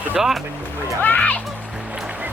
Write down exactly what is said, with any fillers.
สุดยอด